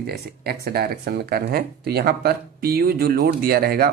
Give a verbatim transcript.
जैसे x direction में करना है तो यहाँ पर पी यू जो लोड दिया रहेगा